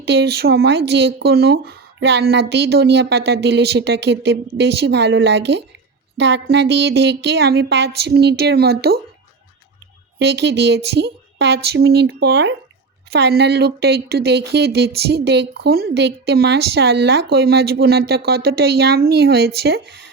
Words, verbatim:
শীতের সময় যে কোনো রান্নাতেই ধনিয়া পাতা দিলে সেটা খেতে বেশি ভালো লাগে। ঢাকনা দিয়ে ঢেকে আমি পাঁচ মিনিটের মতো রেখে দিয়েছি। পাঁচ মিনিট পর ফাইনাল লুকটা একটু দেখিয়ে দিচ্ছি। দেখুন, দেখতে মাশাআল্লাহ কই মাছ ভুনাটা কতটা ইয়াম্মি হয়েছে।